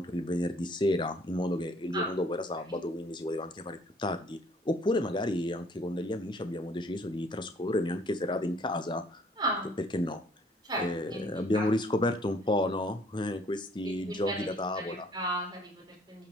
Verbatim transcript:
il venerdì sera, in modo che il giorno Ah. dopo era sabato, quindi si poteva anche fare più tardi. Oppure magari anche con degli amici abbiamo deciso di trascorrere anche serate in casa, che Ah, perché no? certo, Ehm, quindi abbiamo già riscoperto un po', no, ehm, Di questi di giochi stare da di stare a tavola. casa, di poter quindi